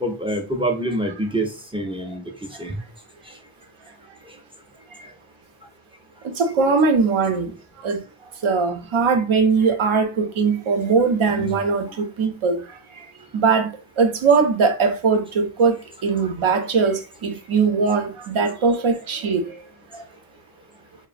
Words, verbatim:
Prob- uh, probably my biggest sin in the kitchen. It's a common one. It's uh, hard when you are cooking for more than one or two people, but it's worth the effort to cook in batches if you want that perfect sheet.